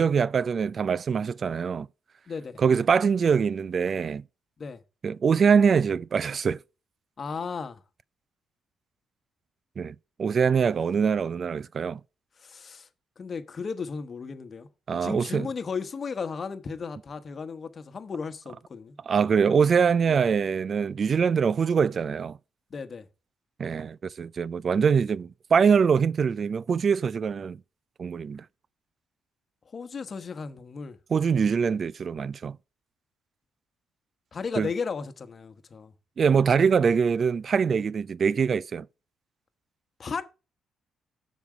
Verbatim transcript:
지역이 아까 전에 다 말씀하셨잖아요. 네네. 거기서 빠진 지역이 있는데 네. 그 오세아니아 지역이 빠졌어요. 아, 네. 오세아니아가 어느 나라 어느 나라가 있을까요? 근데 그래도 저는 모르겠는데요. 아, 지금 오세 질문이 거의 스무 개가 다 가는 대다 다 돼가는 것 같아서 함부로 할 수 없거든요. 아, 그래요. 오세아니아에는 뉴질랜드랑 호주가 있잖아요. 네네. 예, 그래서 이제 뭐 완전히 이제 파이널로 힌트를 드리면 호주에 서식하는 동물입니다. 호주에 서식하는 동물. 호주, 뉴질랜드에 주로 많죠. 다리가 네 그, 개라고 하셨잖아요. 그쵸? 예, 뭐 다리가 네 개든 팔이 네 개든 이제 네 개가 있어요. 팔?